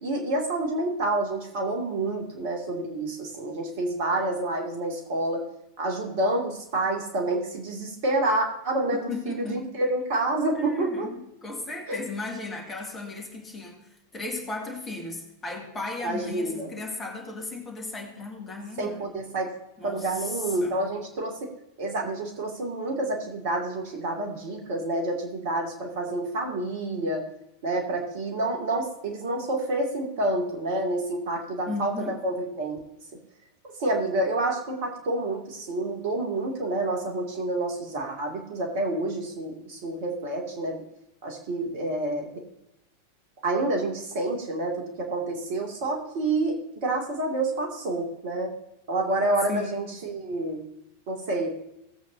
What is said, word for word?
E e a saúde mental, a gente falou muito, né, sobre isso, assim, a gente fez várias lives na escola, ajudando os pais também que se desesperaram, né, com o filho o dia inteiro em casa. Com certeza, imagina aquelas famílias que tinham três, quatro filhos, aí o pai e a mãe, essas Imagina. criançada toda sem poder sair pra lugar Sem nenhum. poder sair pra lugar nenhum, então Nossa! a gente trouxe exato, a gente trouxe muitas atividades, a gente dava dicas, né, de atividades pra fazer em família, né, pra que não não eles não sofressem tanto, né, nesse impacto da falta da Uhum. convivência. Assim, amiga, eu acho que impactou muito sim, mudou muito, né, nossa rotina, nossos hábitos, até hoje isso isso reflete, né, acho que, eh, ainda a gente sente, né, tudo que aconteceu, só que graças a Deus passou, né. Então agora é hora da Sim. gente, não sei,